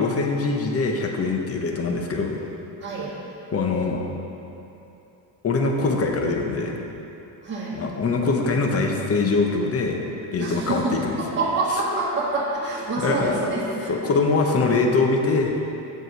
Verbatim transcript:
ごせんジービー でひゃくえんっていうレートなんですけど、はい、あの俺の小遣いから出るんで、はい、俺の小遣いの財政状況でレートが変わっていくんです。まあそうですね。そう、子供はそのレートを見て